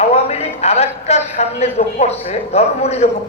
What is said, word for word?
আওয়ামী লীগ আর একটা সামনে যোগ করছে ধর্মনিরপেক্ষ